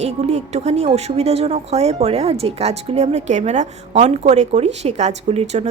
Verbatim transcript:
এগুলি একটুখানি অসুবিধাজনক হয়ে পড়ে। আর যে কাজগুলি আমরা ক্যামেরা অন করে করি সেই কাজগুলির জন্য